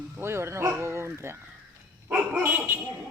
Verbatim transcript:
போய் உடனே ஒவ்வொன்றுறேன்.